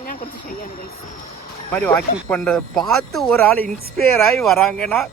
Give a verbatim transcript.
நான் கொஞ்சம் ஷையான கைஸ் மாதிரி வாக்கிங் பண்ணுறத பார்த்து ஒரு ஆள் இன்ஸ்பயர் ஆகி வராங்கன்னா